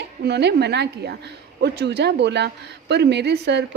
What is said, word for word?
उन्होंने मना किया और चूजा बोला, पर मेरे सर पर